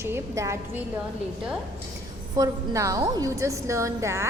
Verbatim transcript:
shape that we learn later. For now, you just learn that